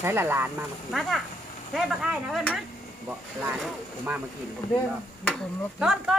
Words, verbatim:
ใช้ละลานมาเมื่อกี้มาค่ะใช้บักไอ้นะเอิญนะบอกลานผมมาเมื่อกี้ผมเดินต้นต้น